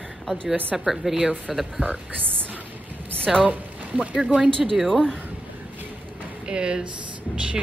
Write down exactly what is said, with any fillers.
I'll do a separate video for the perks. So what you're going to do is choose